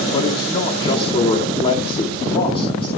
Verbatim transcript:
but it's not just a reflexive process.